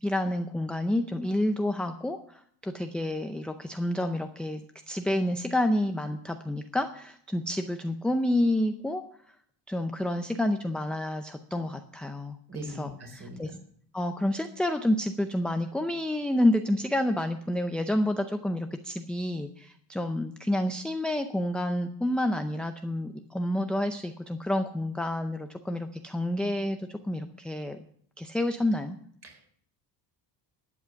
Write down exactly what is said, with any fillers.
이라는 공간이 좀 일도 하고 또 되게 이렇게 점점 이렇게 그 집에 있는 시간이 많다 보니까 좀 집을 좀 꾸미고 좀 그런 시간이 좀 많아졌던 것 같아요. 그래서 네 네 맞습니다. 어 그럼 실제로 좀 집을 좀 많이 꾸미는 데 좀 시간을 많이 보내고 예전보다 쪼끔 이렇게 집이 좀 그냥 쉼의 공간뿐만 아니라 좀 이 업무도 할 수 있고 좀 그런 공간으로 쪼끔 이렇게 경계도 쪼끔 이렇게, 이렇게 세우셨나요?